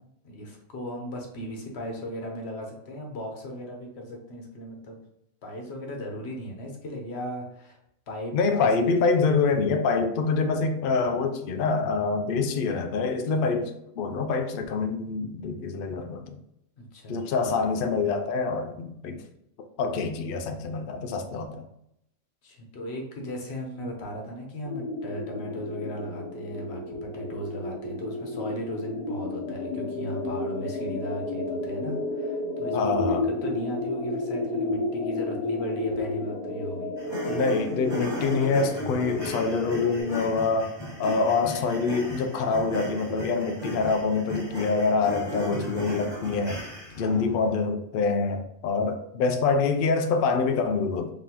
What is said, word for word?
इसको हम बस पीवीसी पाइप्स वगैरह में लगा सकते हैं या बॉक्स वगैरह भी कर सकते हैं इसके लिए, मतलब पाइप्स वगैरह ज़रूरी नहीं है ना इसके लिए, या पाइप नहीं, पाइप ही पाइप जरूरी नहीं है। पाइप तो तुझे बस एक अ, वो चाहिए ना, बेस चाहिए रहता है, इसलिए पाइप बोल रहा हूँ। पाइप रिकमेंड इसलिए कर रहा हूँ अच्छा कि सबसे अच्छा आसानी से मिल जाता है, और और कई चीज़ें आसानी से मिल जाते हैं, सस्ते होते हैं। अच्छा, तो एक जैसे मैं बता रहा था ना कि हम ट- टमाटोज वगैरह लगाते हैं, बाकी पोटैटोज लगाते हैं, तो उसमें सॉइल इरोजन बहुत होता है क्योंकि यहाँ पहाड़ों में सीढ़ीदार खेत होते हैं ना। तो इसमें कोई दिक्कत हाँ, तो नहीं आती होगी फिर शायद, क्योंकि मिट्टी की ज़रूरत नहीं पड़ रही है, पहली बात तो ये होगी। नहीं देख, मिट्टी नहीं है, कोई सॉइल इरोजन नहीं होगा। अ, और सॉइल जब खराब हो जाती है, मतलब यार मिट्टी खराब होने पर जो कीड़ा वगैरह आ जाता है वो चीज़ें भी लगती हैं, जल्दी पौधे उगते हैं। और बेस्ट पार्ट ये है कि यार इस पर पानी भी कम यूज होता है।